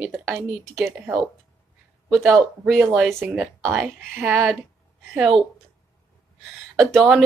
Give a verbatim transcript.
that I need to get help without realizing that I had help. Adon